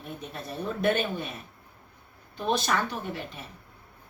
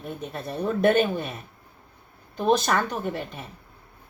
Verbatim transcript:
देखा जाए वो डरे हुए हैं, तो वो शांत होके बैठे हैं।